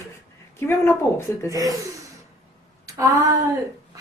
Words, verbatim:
김영란법 없을 때잖아. 아